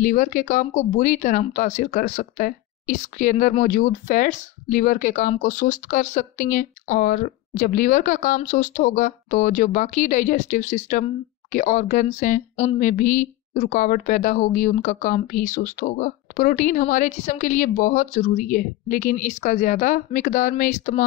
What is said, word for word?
Liver के काम को बुरी तरह मुतासिर कर सकता है। इसके अंदर मौजूद फैट्स लीवर के काम को सुस्त कर सकती हैं और जब लीवर का काम सुस्त होगा तो जो बाकी डाइजेस्टिव सिस्टम के ऑर्गन्स हैं उनमें भी रुकावट पैदा होगी, उनका काम भी सुस्त होगा। प्रोटीन हमारे जिस्म के लिए बहुत ज़रूरी है, लेकिन इसका ज़्यादा मिकदार में इस्तेमाल